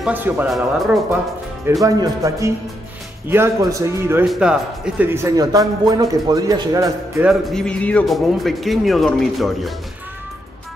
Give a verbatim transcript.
Espacio para lavar ropa, el baño está aquí y ha conseguido esta, este diseño tan bueno que podría llegar a quedar dividido como un pequeño dormitorio.